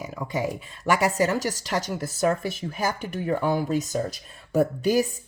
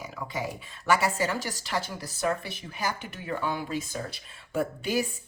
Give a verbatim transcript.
Okay, like I said, I'm just touching the surface. You have to do your own research, but this